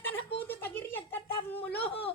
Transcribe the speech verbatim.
Tanaputi pagiriyag katam mulo.